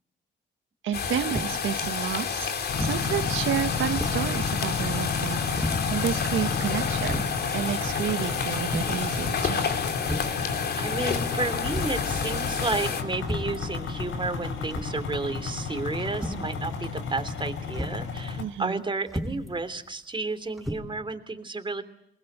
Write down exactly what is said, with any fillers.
And families facing loss sometimes share funny stories about their loved ones, and this creates connection and makes grieving feel a bit easier too. I mean, for me, it seems like maybe using humor when things are really serious might not be the best idea. Are Hmm. there any risks to using humor when things are really